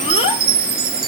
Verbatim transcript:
(no speech)